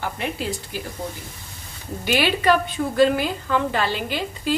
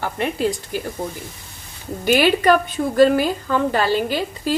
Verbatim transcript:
अपने टेस्ट के अकॉर्डिंग। डेढ़ कप शुगर में हम डालेंगे थ्री